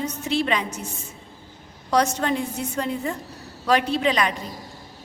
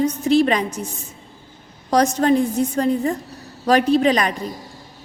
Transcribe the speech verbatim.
gives three branches. First one is this one is a vertebral artery.